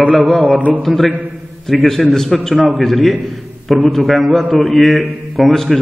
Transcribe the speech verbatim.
मुकाबला हुआ और लोकतांत्रिक तरीके से निष्पक्ष चुनाव के जरिए प्रभुत्व कायम हुआ। तो ये कांग्रेस के